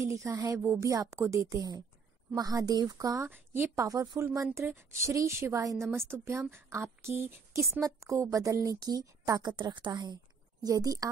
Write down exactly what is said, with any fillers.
लिखा है वो भी आपको देते हैं। महादेव का ये पावरफुल मंत्र श्री शिवाय नमस्तुभ्यम आपकी किस्मत को बदलने की ताकत रखता है। यदि आप